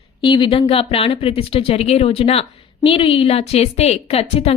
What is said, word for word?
ఈ విధంగా ప్రాణప్రతిష్ఠ జరిగే రోజున మీరు ఇలా చేస్తే ఖచ్చితంగా